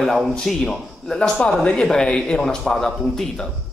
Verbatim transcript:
la uncino. La spada degli ebrei era una spada appuntita.